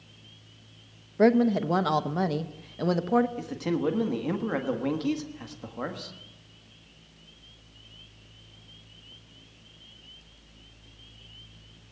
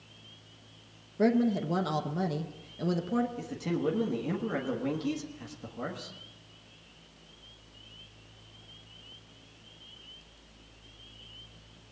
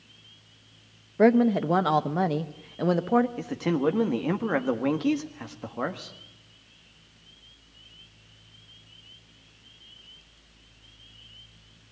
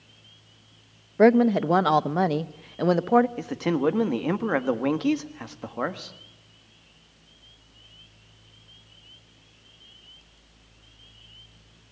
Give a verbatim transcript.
Bergman had won all the money, and when the porter... Is the Tin Woodman the Emperor of the Winkies? Asked the horse.